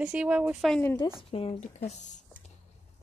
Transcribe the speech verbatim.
Let's see what we find in this bin, because